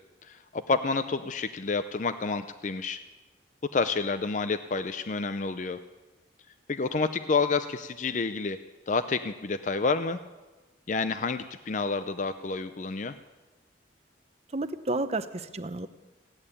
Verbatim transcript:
Apartmanı toplu şekilde yaptırmak da mantıklıymış. Bu tarz şeylerde maliyet paylaşımı önemli oluyor. Peki otomatik doğalgaz kesici ile ilgili daha teknik bir detay var mı? Yani hangi tip binalarda daha kolay uygulanıyor? Otomatik doğal gaz kesici vanalı